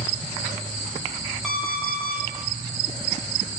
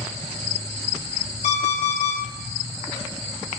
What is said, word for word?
(no speech)